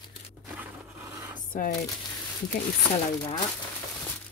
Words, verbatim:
So you get your cello wrap,